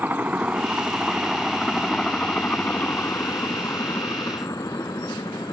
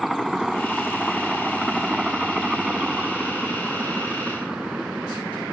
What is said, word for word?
(no speech)